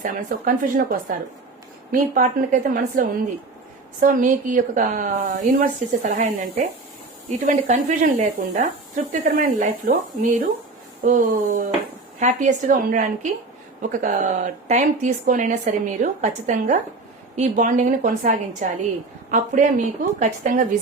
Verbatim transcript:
మనసు కన్ఫ్యూజన్ లోకి వస్తారు. మీ పార్ట్నర్కి అయితే మనసులో ఉంది. సో మీకు ఈ యొక్క యూనివర్స్ ఇచ్చే సలహా ఏంటంటే ఇటువంటి కన్ఫ్యూజన్ లేకుండా తృప్తికరమైన లైఫ్ లో మీరు హ్యాపీయెస్ట్ గా ఉండడానికి ఒక టైం తీసుకొనైనా సరే మీరు ఖచ్చితంగా ఈ బాండింగ్ ని కొనసాగించాలి. అప్పుడే మీకు ఖచ్చితంగా